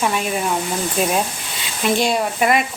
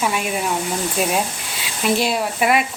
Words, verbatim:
ಚೆನ್ನಾಗಿದೆ ನಮ್ಮ ಅಮ್ಮನ ಸೀರೆ. ನನಗೆ ಒಂಥರ